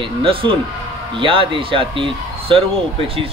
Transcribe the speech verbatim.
नसून या देशातील सर्व उपेक्षित